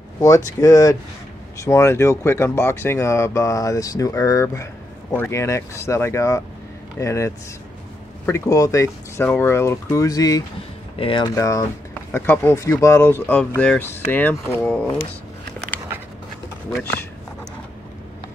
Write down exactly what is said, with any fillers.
What's good? Just wanted to do a quick unboxing of uh, this new herb organics that I got, and it's pretty cool. They sent over a little koozie and um, a couple few bottles of their samples, which